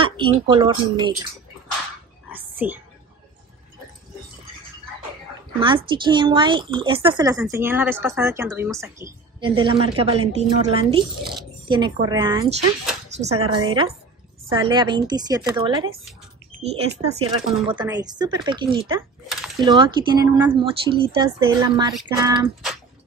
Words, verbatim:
en color negro, así. Más D K N Y, y estas se las enseñé en la vez pasada que anduvimos aquí. De la marca Valentino Orlandi, tiene correa ancha, sus agarraderas, sale a veintisiete dólares. Y esta cierra con un botón ahí súper pequeñita. Y luego aquí tienen unas mochilitas de la marca